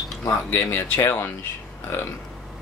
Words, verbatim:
Mark gave me a challenge. Um,